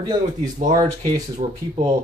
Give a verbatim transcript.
We're dealing with these large cases where people